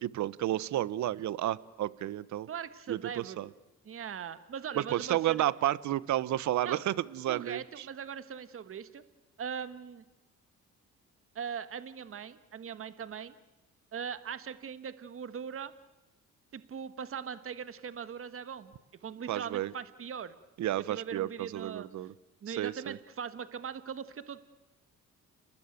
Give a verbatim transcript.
E pronto, calou-se logo lá. E ele, ah, ok, então. Claro que se deve. Passado. Yeah. Mas, olha, mas pronto, isto é um grande à parte do que estávamos a falar não, dos animes. Mas agora também sobre isto. Um, uh, a minha mãe, a minha mãe também, uh, acha que ainda que gordura, tipo, passar manteiga nas queimaduras é bom. E quando literalmente faz, faz pior. Yeah, faz pior um por causa no, da gordura. No, sim, exatamente, sim. Que faz uma camada, o calor fica todo